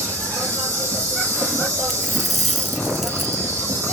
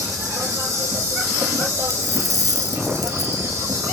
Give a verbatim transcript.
(no speech)